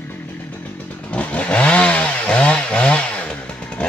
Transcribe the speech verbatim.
(no speech)